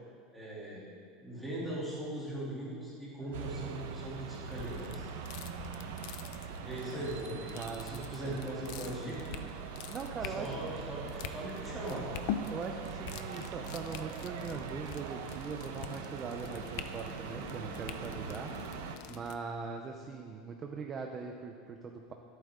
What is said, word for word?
é, venda os sons de ouvidos e compra os sons, sons de canhotas. E é isso aí, tá? Se você quiser mais alguma dica. Não, cara, eu acho que. Só me chamar. Eu acho que sim, sanou muito das minhas dúvidas aqui. Eu vou dar uma estudada mais por fora também, porque eu não quero te ajudar. Mas, assim, muito obrigado aí por, por todo o papo.